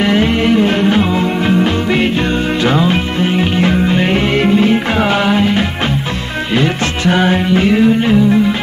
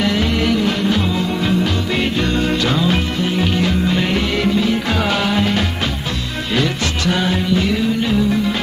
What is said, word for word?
Don't think you made me cry. It's time you knew.